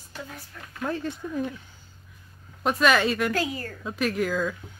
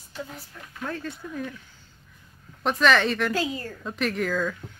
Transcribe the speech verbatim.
The Vesper. Why are you just doing it? What's that, Ethan? Pig ear. A pig ear.